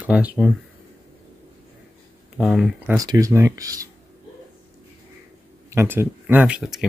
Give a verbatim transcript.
Class one. Um, class two's next. That's it. No, actually, that's game.